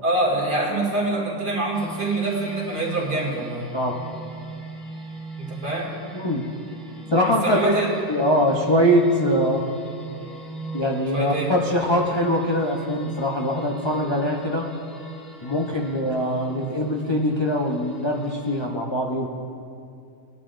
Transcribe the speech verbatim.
اه يعني احمد فهمي لو كان طلع معاهم في الفيلم ده، الفيلم ده كان هيضرب جامد والله. اه انت فاهم؟ مم. صراحة بس انا مثلا اه شوية آه، يعني شويه آه، ايه. ترشيحات حلوة كده الأفلام، بصراحة الواحد هيتفرج عليها كده. ممكن آه، نتقابل تاني كده وندردش فيها مع بعض يوم.